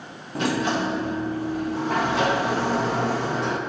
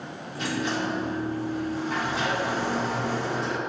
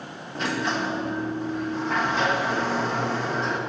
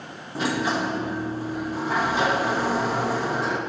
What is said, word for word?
(no speech)